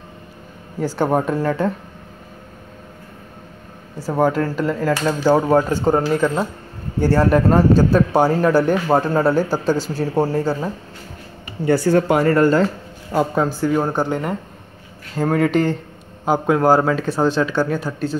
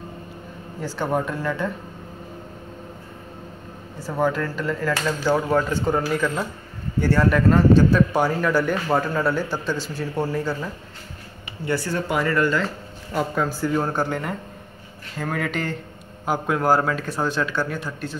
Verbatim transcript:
ये इसका water inlet है। इसमें वाटर इनलेट में विदाउट वाटर इसको रन नहीं करना, ये ध्यान रखना। जब तक पानी ना डाले, वाटर ना डाले, तब तक इस मशीन को ऑन नहीं करना है। जैसे जब पानी डाल जाए आपको एम सी बी ऑन कर लेना है। ह्यूमिडिटी आपको इन्वायरमेंट के साथ सेट करनी है, थर्टी से